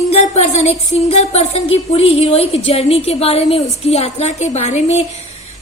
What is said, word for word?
single person, एक single person की पूरी हीरोइक जर्नी के बारे में, उसकी यात्रा के बारे में